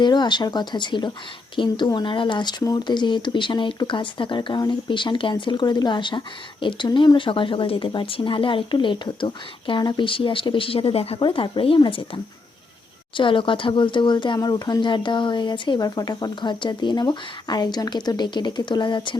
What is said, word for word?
এরও আসার কথা ছিল, কিন্তু ওনারা লাস্ট মুহূর্তে যেহেতু পিশানের একটু কাজ থাকার কারণে পিশান ক্যান্সেল করে দিল আসা, এর জন্যই আমরা সকাল সকাল যেতে পারছি, নাহলে আর একটু লেট হতো, কেননা পিসি আসলে পিসির সাথে দেখা করে তারপরেই আমরা যেতাম। চলো, কথা বলতে বলতে আমার উঠোন ঝাড় দেওয়া হয়ে গেছে, এবার ফটাফট ঘর ঝাড় দিয়ে নেবো। আরেকজনকে তো ডেকে ডেকে তোলা যাচ্ছে